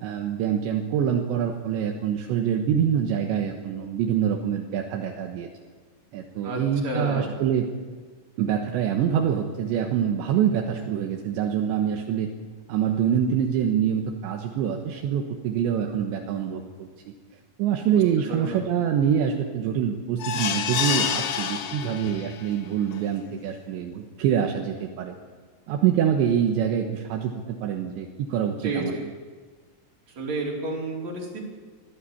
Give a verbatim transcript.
আ ব্যায়াম-ট্যায়াম করলাম, করার ফলে এখন শরীরের বিভিন্ন জায়গায় এখনো বিভিন্ন রকমের ব্যথা দেখা দিয়েছে। অ্যা তো আচ্ছা। এইটা আসলে ব্যথাটা এমনভাবে হচ্ছে যে এখন ভালোই ব্যথা শুরু হয়ে গেছে। যার জন্য আমি আসলে আমার দৈনন্দিনের যে নিয়মিত কাজগুলো আছে সেগুলো করতে গেলেও এখন ব্যথা অনুভব করছি। তো আসলে এই বুঝতে পারলাম। সমস্যাটা নিয়ে আসলে একটা জটিল পরিস্থিতির মধ্যে দিয়েই আছি যে কিভাবে আসলে এই ভুল ব্যায়াম থেকে আসলে ফিরে আসা যেতে পারে। আপনি কি আমাকে এই জায়গায় একটু সাহায্য করতে পারেন যে কি করা জি, উচিত আমার? জি। আসলে এরকম পরিস্থিতি